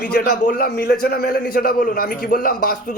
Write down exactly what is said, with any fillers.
আমি যেটা বললাম মিলেছে না মেলেনি সেটা বলুন। আমি কি বললাম বাস্তু